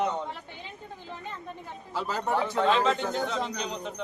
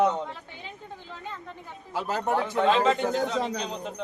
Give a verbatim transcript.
వాళ్ళు భయపడి